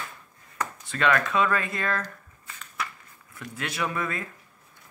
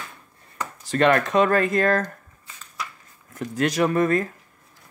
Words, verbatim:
So we got our code right here for the digital movie.